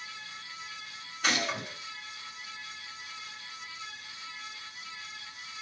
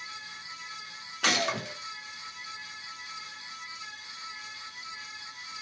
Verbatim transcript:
(no speech)